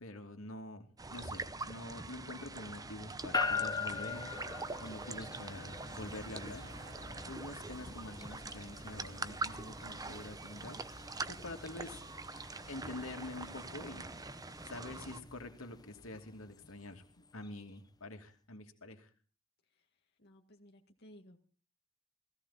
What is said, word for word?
pero no, no sé, no, no encuentro como motivos para querer volver o motivos para volverla a ver. ¿Tú no tienes como alguna sugerencia o algún consejo que me pudieras contar? Pues para tal vez entenderme un poco y saber si es correcto lo que estoy haciendo de extrañar a mi pareja, a mi expareja. No, pues mira, ¿qué te digo?